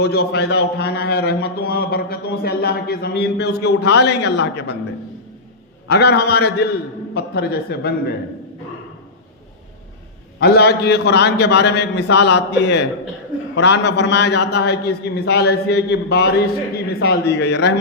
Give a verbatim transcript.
तो जो फ़ायदा उठाना है रहमतों और बरकतों से अल्लाह की ज़मीन पे, उसके उठा लेंगे अल्लाह के बंदे। अगर हमारे दिल पत्थर जैसे बन गए, अल्लाह की कुरान के बारे में एक मिसाल आती है, कुरान में फरमाया जाता है कि इसकी मिसाल ऐसी है कि बारिश की मिसाल दी गई है।